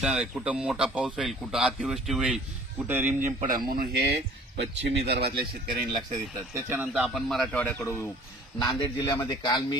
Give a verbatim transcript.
कुठं मोठा पाऊस होईल, कुठं अतिवृष्टी होईल, कुठं रिमझिम पडेल, म्हणून हे पश्चिमी विदर्भातल्या शेतकऱ्यांनी लक्षात येतात. त्याच्यानंतर आपण मराठवाड्याकडे येऊ. नांदेड जिल्ह्यामध्ये काल मी